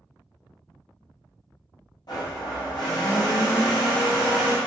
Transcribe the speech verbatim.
(no speech)